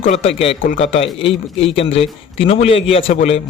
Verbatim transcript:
কলকাতায় এই এই কেন্দ্রে তৃণমূলই এগিয়ে আছে বলে